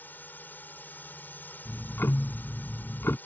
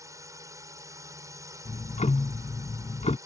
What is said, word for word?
(no speech)